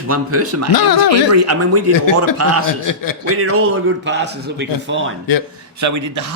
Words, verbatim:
One person, mate. No, no, no. Every, yeah. I mean, we did a lot of passes. We did all the good passes that we could find. Yep. So we did the